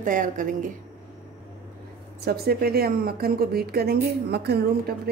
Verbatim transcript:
तैयार करेंगे। सबसे पहले हम मक्खन को बीट करेंगे। मक्खन रूम टेम्परेचर